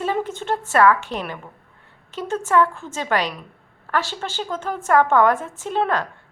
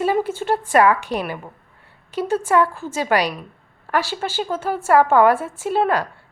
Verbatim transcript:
ছিলাম কিছুটা চা খেয়ে নেব, কিন্তু চা খুঁজে পাইনি। আশেপাশে কোথাও চা পাওয়া যাচ্ছিল না,